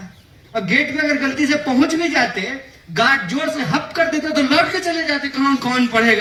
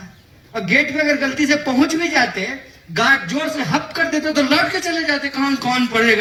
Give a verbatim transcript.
और गेट में अगर गलती से पहुंच भी जाते, गार्ड जोर से हप कर देते तो लौट के चले जाते, कौन कौन पढ़ेगा।